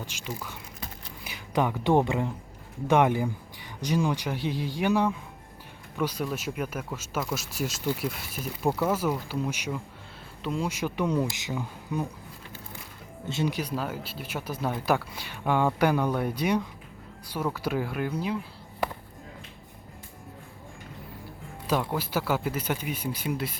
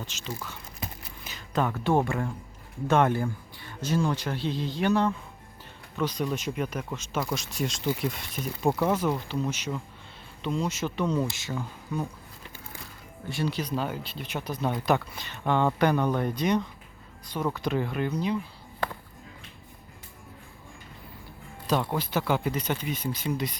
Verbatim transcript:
штук. Так, добре. Далі. Жіноча гігієна. Просили, щоб я також, також ці штуки показував, тому що, тому що, тому що, ну, жінки знають, дівчата знають. Так, Тена Леді, сорок три гривні. Так, ось така, п'ятдесят вісім сімдесят.